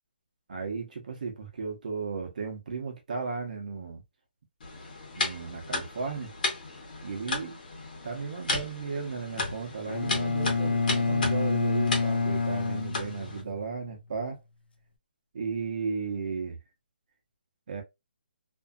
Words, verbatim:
Aí, tipo assim, porque eu tô. Tem um primo que tá lá, né, no, no- na Califórnia, e ele tá me mandando dinheiro, né, na minha conta lá, ele me mandou pra botar uns dólares aí e tal, que ele tá indo bem na vida lá, né, pá. E. É,